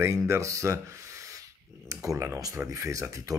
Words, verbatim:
Reinders con la nostra difesa titolare.